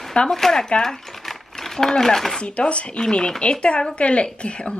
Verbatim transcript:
Vamos por acá con los lapicitos. Y miren, esto es algo que, le, que oh